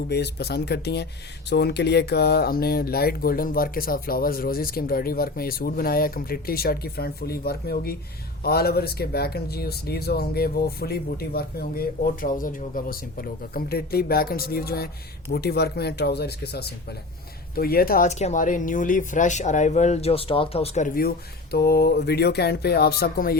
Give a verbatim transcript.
Base पसंद करती हैं। सो उनके लिए एक हमने लाइट गोल्डन वर्क के साथ फ्लावर्स रोजेस की एम्ब्रॉयडरी वर्क में ये सूट बनाया है। कम्प्लीटली शर्ट की फ्रंट फुली वर्क में होगी। ऑल ओवर इसके बैक एंड जो स्लीव्स होंगे वो फुली बूटी वर्क में होंगे और ट्राउजर जो होगा वो सिंपल होगा। कम्प्लीटली बैक एंड स्लीव जो है बूटी वर्क में है, ट्राउजर इसके साथ सिंपल है। तो ये था आज के हमारे न्यूली फ्रेश अराइवल जो स्टॉक था उसका रिव्यू। तो वीडियो के एंड पे आप सबको मैं